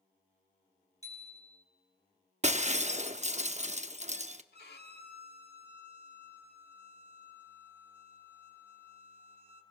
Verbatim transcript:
(no speech)